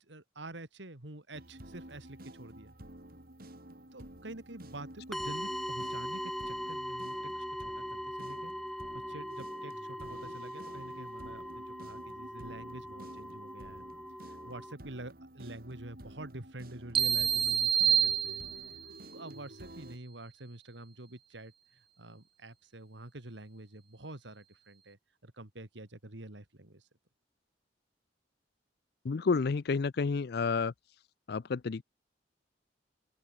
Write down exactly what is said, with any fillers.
R H A हूँ, H सिर्फ H लिख के छोड़ दिया। तो कहीं न कहीं बातें को जल्दी पहुँचाने के चक्कर में हम टेक्स्ट को छोटा करते चले गए, और चे जब टेक्स्ट छोटा होता चला गया तो कहीं न कहीं हमारा, आपने जो कहा कि जैसे लैंग्वेज बहुत चेंज हो गया है। व्हाट्सएप की ल लैंग्वेज जो है बहुत डिफरेंट है, जो रियल लाइफ में हम लोग यूज़ किया करते हैं। तो अब व्हाट्सएप ही नहीं, व्हाट्सएप, इंस्टाग्राम, जो भी चैट अ, ऐप्स है, वहाँ के जो लैंग्वेज है बहुत ज़्यादा डिफरेंट है, अगर कंपेयर किया जाए अगर रियल लाइफ लैंग्वेज से तो। बिल्कुल नहीं, कहीं न कहीं अ, आपका तरी